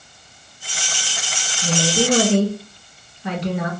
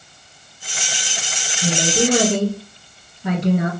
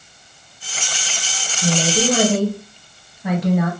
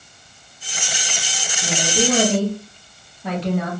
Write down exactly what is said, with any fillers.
Maybe worthy, I do not